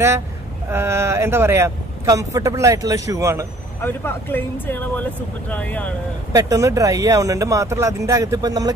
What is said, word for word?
എന്താ പറയാ കംഫർട്ടബിൾ ആയിട്ടുള്ള ഷൂ ആണ്. അവര് ക്ലെയിം ചെയ്യണ പോലെ സൂപ്പർ ഡ്രൈ ആണ്, പെട്ടെന്ന് ഡ്രൈ ആവുന്നുണ്ട്. മാത്രമല്ല അതിന്റെ അകത്ത് ഇപ്പൊ നമ്മൾ